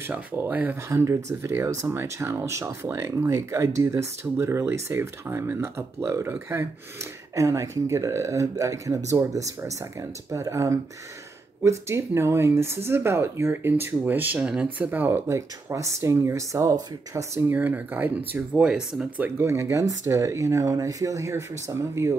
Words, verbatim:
shuffle. I have hundreds of videos on my channel shuffling. Like, I do this to literally save time in the upload, okay? And I can get a, a I can absorb this for a second. But um, with deep knowing, this is about your intuition. It's about like trusting yourself, trusting your inner guidance, your voice, and it's like going against it, you know. And I feel here for some of you,